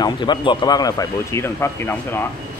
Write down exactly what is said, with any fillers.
nóng thì bắt buộc các bác là phải bố trí đường thoát khí nóng cho nó.